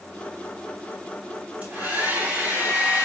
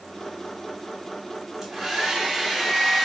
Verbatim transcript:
(no speech)